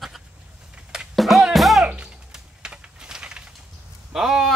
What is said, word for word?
Hör, hör!